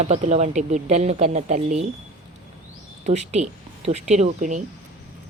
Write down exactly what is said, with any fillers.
గణపతుల వంటి బిడ్డలను కన్న తల్లి తుష్టి తుష్టి రూపిణి